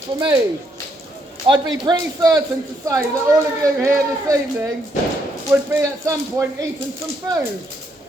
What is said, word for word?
For me, I'd be pretty certain to say that all of you here this evening would be at some point eating some food.